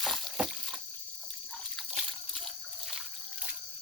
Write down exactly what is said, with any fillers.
(no speech)